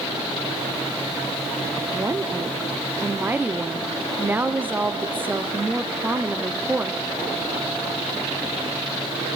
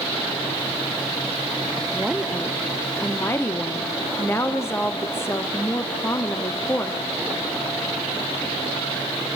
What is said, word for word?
One oak, a mighty one, now resolved itself more prominently forth.